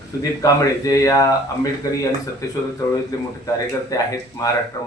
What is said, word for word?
सुदीप कांबळे जे या आंबेडकरी आणि सत्यशोधक चळवळीतले मोठे कार्यकर्ते आहेत महाराष्ट्रामध्ये.